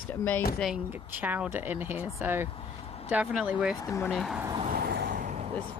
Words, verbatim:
Amazing chowder in here, so definitely worth the money. This